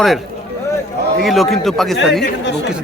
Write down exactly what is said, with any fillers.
লক্ষিন্তু Pakistani.